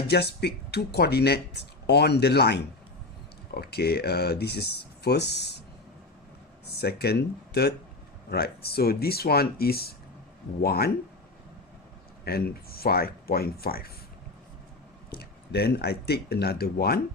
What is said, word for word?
just pick two coordinates on the line. Okay, uh, this is first, second, third. Right, so this one is one and five point five. Then I take another one.